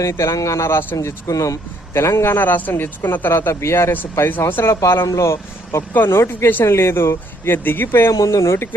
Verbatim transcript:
తెలంగాణ రాష్ట్రం తెచ్చుకున్నాం. తెలంగాణ రాష్ట్రం తెచ్చుకున్న తర్వాత బీఆర్ఎస్ పది సంవత్సరాల పాలనలో ఒక్క నోటిఫికేషన్ లేదు. ఇక దిగిపోయే ముందు నోటిఫికేషన్